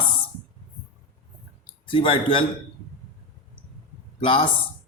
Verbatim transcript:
three by twelve plus